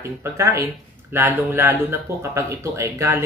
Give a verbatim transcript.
ating pagkain, lalong-lalo na po kapag ito ay galing